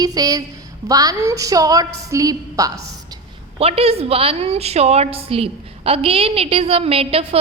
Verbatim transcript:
He says one short sleep passed. What is one short sleep? Again, it is a metaphor